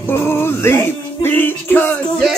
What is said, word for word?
Believe because yeah.